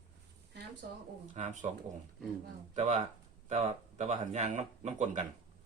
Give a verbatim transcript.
หามสององค์หามสององค์แต่ว่าแต่ว่าแต่ว่าหันยางน้ำน้ำกลนกัน